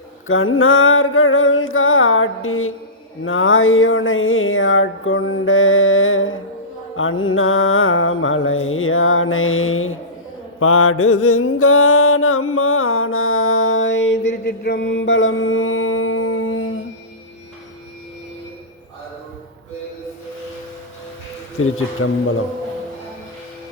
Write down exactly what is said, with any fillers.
கண்ணார்கடல் காட்டி நாயுனை ஆட்கொண்ட அண்ணாமலையானை பாடுதுங்க நம்மானாய். திருச்சிற்றம்பலம். திருச்சிற்றம்பலம்.